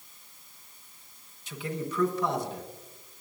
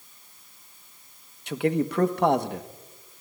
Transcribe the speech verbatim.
She'll give you proof positive.